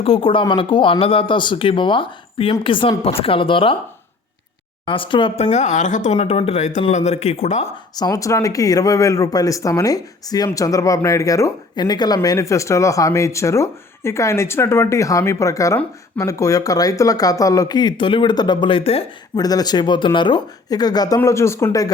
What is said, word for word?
కూడా మనకు అన్నదాత సుఖీభవ పిఎం కిసాన్ పథకాల ద్వారా రాష్ట్ర వ్యాప్తంగా అర్హత ఉన్నటువంటి రైతన్నులందరికీ కూడా సంవత్సరానికి ఇరవై వేల రూపాయలు ఇస్తామని సీఎం చంద్రబాబు నాయుడు గారు ఎన్నికల మేనిఫెస్టోలో హామీ ఇచ్చారు. ఇక ఆయన ఇచ్చినటువంటి హామీ ప్రకారం మనకు యొక్క రైతుల ఖాతాల్లోకి తొలి విడత డబ్బులైతే విడుదల చేయబోతున్నారు. ఇక గతంలో చూసుకుంటే